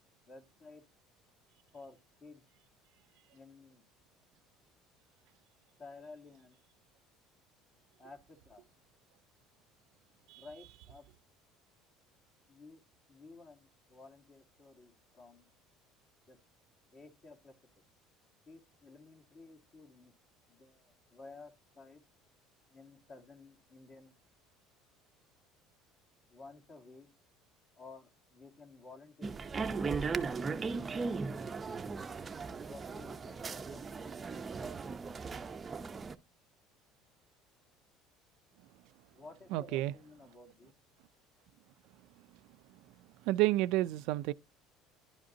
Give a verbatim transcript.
websites for kids in Sierra Leone, Africa. Write up you, you and volunteer stories from the Asia Pacific. Teach elementary students the via Skype in southern Indian once a week, or you can volunteer. At window number eighteen. What is your Okay. opinion about this? I think it is something